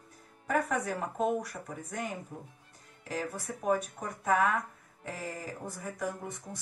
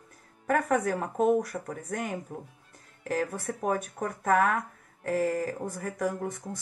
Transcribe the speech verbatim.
Para fazer uma colcha, por exemplo, é, você pode cortar é, os retângulos com